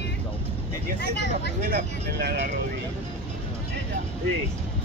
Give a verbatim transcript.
Ella se toca primero en la rodilla. Sí.